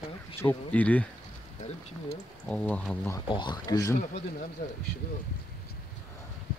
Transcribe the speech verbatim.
Çok iri. Allah Allah. Oh gözüm.